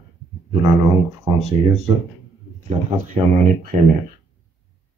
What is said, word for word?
de la langue française de la quatrième année primaire.